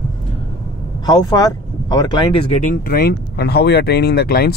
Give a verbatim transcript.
how far our client is getting trained and how we are training the clients.